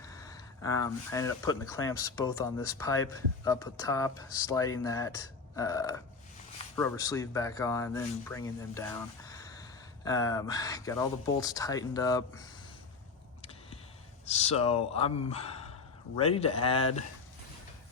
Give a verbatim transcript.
Um, I ended up putting the clamps both on this pipe up at top, sliding that uh, rubber sleeve back on, and then bringing them down. Um, got all the bolts tightened up. So I'm ready to add